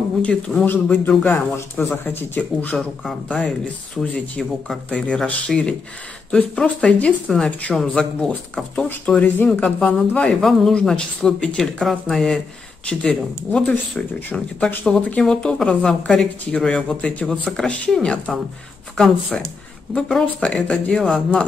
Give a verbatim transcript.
будет, может быть, другая. Может, вы захотите уже рукав, да, или сузить его как-то, или расширить. То есть просто единственное, в чем загвоздка, в том, что резинка два на два, и вам нужно число петель кратное четырем. Вот и все, девчонки. Так что вот таким вот образом, корректируя вот эти вот сокращения там в конце, вы просто это дело на,